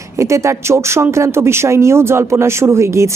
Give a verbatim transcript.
এতে তার চোট সংক্রান্ত বিষয় নিয়েও জল্পনা শুরু হয়ে গিয়েছে।